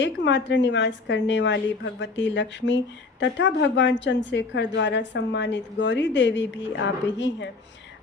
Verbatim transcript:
एकमात्र निवास करने वाली भगवती लक्ष्मी तथा भगवान चंद्रशेखर द्वारा सम्मानित गौरी देवी भी आप ही हैं।